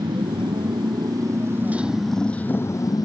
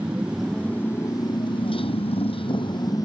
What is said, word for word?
(no speech)